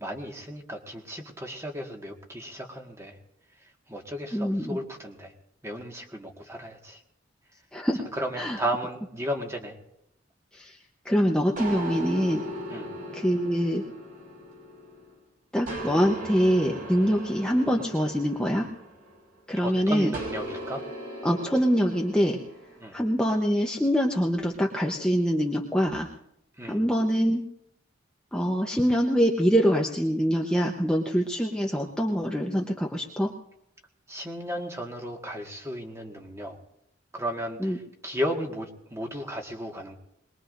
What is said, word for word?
많이 있으니까 김치부터 시작해서 맵기 시작하는데 뭐 어쩌겠어. 음, 소울푸드인데 매운 음식을 먹고 살아야지. 자, 그러면 다음은 네가 문제 내. 그러면 너 같은 경우에는 음, 그 딱 너한테 능력이 한 번 주어지는 거야. 어떤 그러면은 능력일까? 어, 초능력인데 음, 한 번은 십 년 전으로 딱 갈 수 있는 능력과 한 음. 번은 어, 십 년 후에 미래로 갈 수 있는 능력이야. 그럼 넌 둘 중에서 어떤 거를 선택하고 싶어? 십 년 전으로 갈 수 있는 능력. 그러면 음, 기억을 모, 모두 가지고 가는